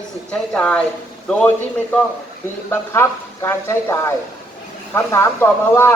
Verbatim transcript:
สิทธิ์ใช้จ่ายโดยที่ไม่ต้องบีบบังคับการใช้จ่ายคำถามต่อมาว่า